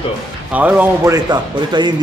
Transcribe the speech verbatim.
A ver, vamos por esta, por esta India.